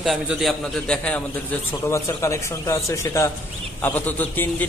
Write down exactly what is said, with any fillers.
আমি যদি আপনাদের দেখাই আমাদের যে ছোট বাচ্চার কালেকশনটা আছে সেটা আপাতত তিন দিন